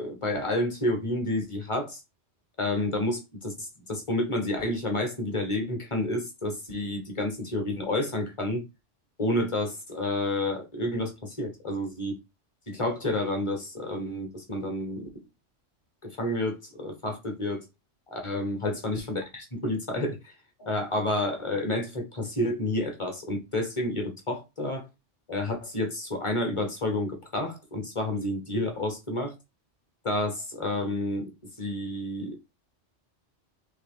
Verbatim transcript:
bei allen Theorien, die sie hat, ähm, da muss das, das, womit man sie eigentlich am meisten widerlegen kann, ist, dass sie die ganzen Theorien äußern kann, ohne dass äh, irgendwas passiert. Also sie, sie glaubt ja daran, dass, ähm, dass man dann gefangen wird, äh, verhaftet wird, ähm, halt zwar nicht von der echten Polizei, äh, aber äh, im Endeffekt passiert nie etwas. Und deswegen ihre Tochter äh, hat sie jetzt zu einer Überzeugung gebracht. Und zwar haben sie einen Deal ausgemacht, dass ähm, sie